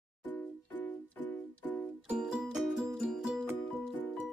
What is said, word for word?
(no speech)